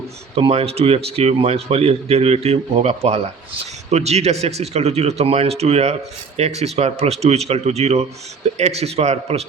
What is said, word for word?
तो minus two x cube minus four derivative होगा पहला। तो जी dash x equal to zero तो माइनस टू या x square plus two equal to zero, तो एक्स स्क्वायर प्लस